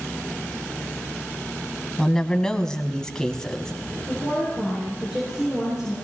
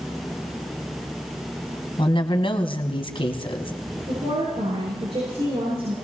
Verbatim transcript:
One never knows in these cases. Before dawn, the gypsy once more